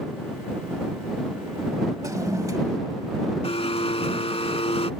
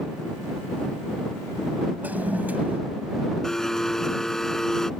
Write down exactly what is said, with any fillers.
(no speech)